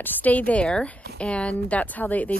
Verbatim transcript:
stay there, and that's how they, they